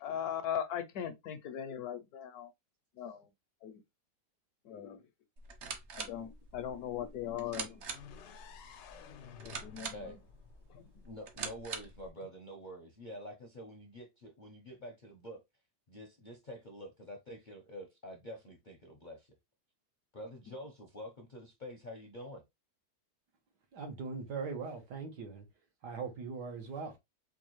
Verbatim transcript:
Uh, I can't think of any right now. No, I, uh, I don't. I don't know what they are. Okay. No, no worries, my brother. No worries. Yeah, like I said, when you get to when you get back to the book, just just take a look because I think it, it. I definitely think it'll bless you, brother Joseph. Welcome to the space. How you doing? I'm doing very well, thank you, and I hope you are as well.